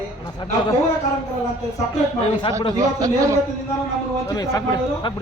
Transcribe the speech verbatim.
ಪೌರ ಕಾರ್ಮಿಕರಲ್ಲ ಅಂತ ಸಪರೇಟ್ ಮಾಡಿ ಇವತ್ತು ನೇರಗತಿಯಿಂದ ನಮ್ಮನ್ನು ವಂಚಿತ ಮಾಡಿದ್ರು.